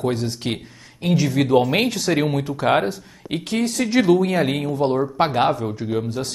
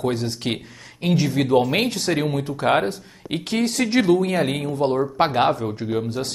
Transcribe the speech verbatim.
coisas que individualmente seriam muito caras e que se diluem ali em um valor pagável, digamos assim.